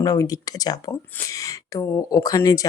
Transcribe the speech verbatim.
আমরা ওই দিকটা যাবো। তো ওখানে যা